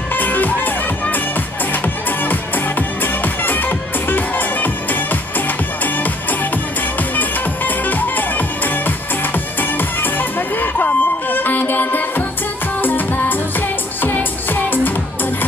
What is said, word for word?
I got that